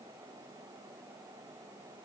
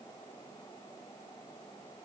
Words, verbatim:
(no speech)